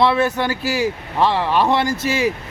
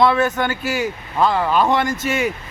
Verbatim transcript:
సమావేశానికి ఆహ్వానించి